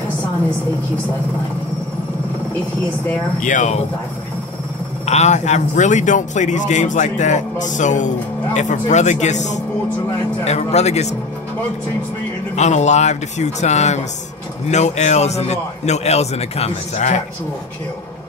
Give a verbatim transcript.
Hassan is A Q's lifeline. If he is there, yo, will die for him. I, I really don't play these games like that, so if a brother gets if a brother gets unalived a few times, no L's in the no L's in the comments, all right?